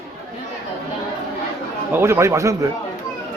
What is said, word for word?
아, 어제 많이 마셨는데.